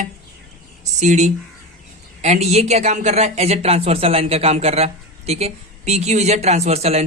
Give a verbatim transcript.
C D, and ये क्या काम कर रहा है, एज ए ट्रांसवर्सल लाइन का काम कर रहा है, ठीक है। P Q is a transversal line,